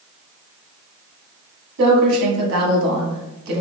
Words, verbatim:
So, crocheting with a babble doll, getting